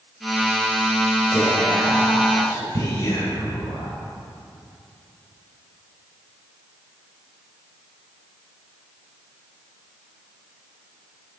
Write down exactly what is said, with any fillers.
Death to you.